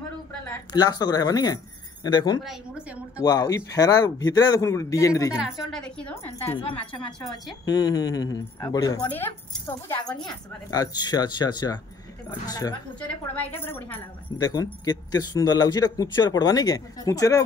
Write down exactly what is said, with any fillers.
last तक रहबा नहीं है देखुन वाओ ई फेरा भितरे देखुन डिजाइन दी आचलटा देखि दो एंता आसबा माछा माछा अछि हम हम हम बढ़िया बॉडी रे सब जागर ही आसबा देखो अच्छा अच्छा अच्छा अच्छा कुचरे पड़बा इटा पूरा बढ़िया लागबा देखुन केते सुंदर लागुची रे कुचरे पड़बा नहीं के कुचरे